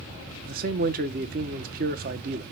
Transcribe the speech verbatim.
The same winter, the Athenians purified Delos.